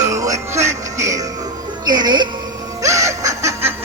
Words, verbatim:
So attractive. Get it?